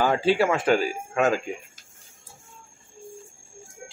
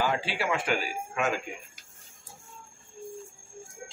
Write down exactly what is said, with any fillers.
हाँ ठीक है मास्टर, खड़ा रखिए।